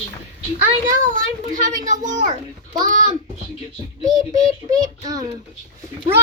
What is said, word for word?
I know, I'm having a war. Bomb. Beep, beep, beep. Oh, no.